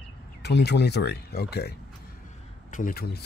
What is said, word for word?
twenty twenty-three. Okay. twenty twenty-three.